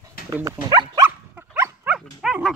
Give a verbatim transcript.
Kribok mo.